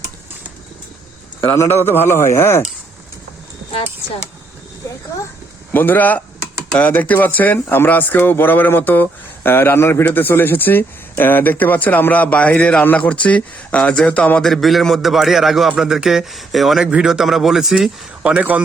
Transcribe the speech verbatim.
রান্নাটা যাতে ভালো হয়। হ্যাঁ আচ্ছা দেখো বন্ধুরা, দেখতে পাচ্ছেন আমরা আজকেও বরাবরের মতো রান্নার ভিডিওতে চলে এসেছি। দেখতে পাচ্ছেন আমরা বাইরে রান্না করছি, যেহেতু আমাদের বিলের মধ্যে বাড়ি। আর আগেও আপনাদেরকে অনেক ভিডিওতে আমরা বলেছি অনেক